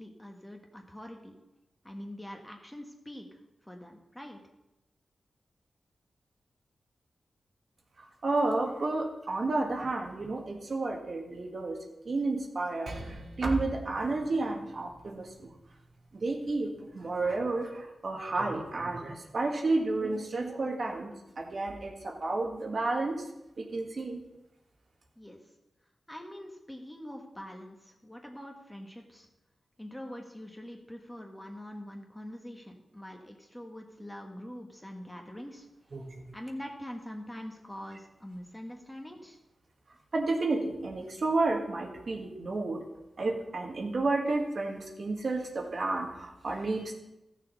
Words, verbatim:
they assert authority. I mean, their actions speak for them, right? Uh, but on the other hand, you know, extroverted leaders can inspire team with energy and optimism. They keep morale uh, high, and especially during stressful times. Again, it's about the balance we can see. Yes. I mean, speaking of balance, what about friendships? Introverts usually prefer one on one conversation, while extroverts love groups and gatherings. I mean, that can sometimes cause a misunderstandings. But definitely, an extrovert might be ignored if an introverted friend cancels the plan or needs